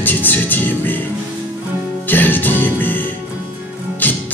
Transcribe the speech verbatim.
titrediğimi, geldiğimi,